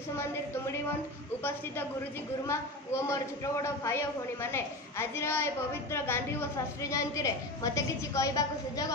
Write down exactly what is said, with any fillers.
मंदिर तुमड़ीवंत उपस्थित गुरुजी गुरुमा ओ मोर छोट बड़ भाई भौणी मैंने आज पवित्र गांधी और शास्त्री जयंती रे मते किछि कहबाक सुजोग